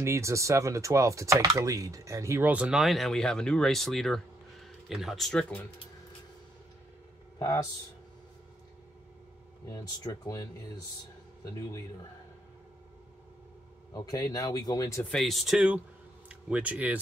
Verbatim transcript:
needs a seven to twelve to take the lead. And he rolls a nine, and we have a new race leader in Hut Strickland. Pass. And Strickland is the new leader. Okay, now we go into phase two, which is